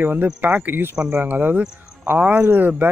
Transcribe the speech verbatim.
வந்து bag use பண்ணுறாங்க. அதாவது ஆறு பேக்